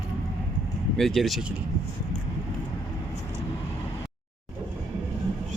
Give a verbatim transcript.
Ve geri çekileyim.